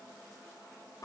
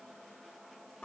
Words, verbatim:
(no speech)